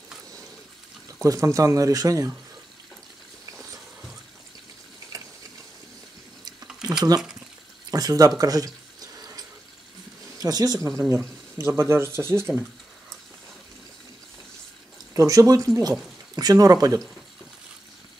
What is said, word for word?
Такое спонтанное решение. Особенно, если сюда покрошить сосисок, например, забодяжить сосисками, то вообще будет неплохо. Вообще нора пойдет.